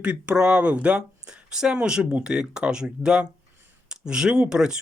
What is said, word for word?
підправив, да? Все може бути, як кажуть, да? Вживу працює.